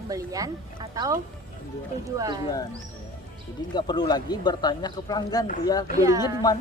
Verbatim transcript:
pembelian atau tujuan. tujuan. Jadi nggak perlu lagi bertanya ke pelanggan tuh ya, belinya ya. Di mana?